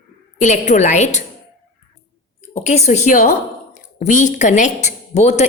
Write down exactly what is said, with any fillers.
electrolyte. Okay, so here we connect both the